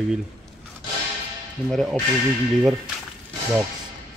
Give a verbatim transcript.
wheel, ये हमारा operating liver box,